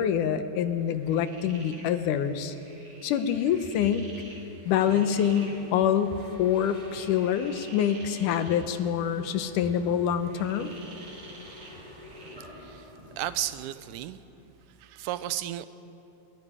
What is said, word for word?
area and neglecting the others. So, do you think balancing all four pillars makes habits more sustainable long term? Absolutely. Focusing